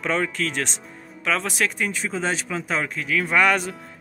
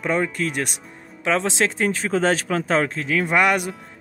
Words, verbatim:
para orquídeas. Para você que tem dificuldade de plantar orquídea em vaso,